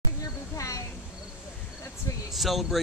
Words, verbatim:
Your bouquet. That's sweet. Celebrate.